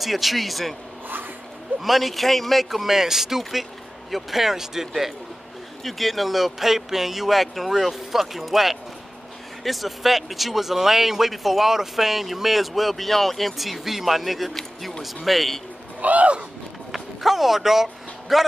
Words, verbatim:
See a treason. Money can't make a man stupid. Your parents did that. You getting a little paper and you acting real fucking whack. It's a fact that you was a lame way before all the fame. You may as well be on M T V, my nigga. You was made. Oh, come on, dog.